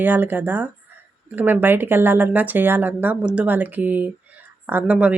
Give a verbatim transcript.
చేయాలి కదా. ఇంకా మేము బయటికి వెళ్ళాలన్నా చేయాలన్నా ముందు వాళ్ళకి అన్నం అవి